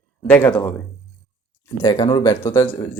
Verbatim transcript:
দেখাতে হবে। দেখানোর ব্যর্থতা